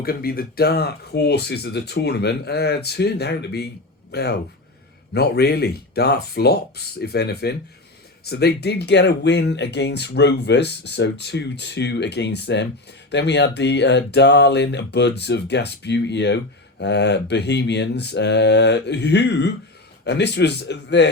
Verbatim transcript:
going to be the dark horses of the tournament uh, turned out to be, well, not really. Dark flops, if anything. So they did get a win against Rovers, so two two against them. Then we had the uh, darling buds of Gasbutio, uh, Bohemians, uh, who, and this was their